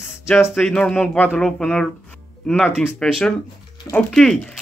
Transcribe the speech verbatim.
just a normal bottle opener, nothing special. Okay,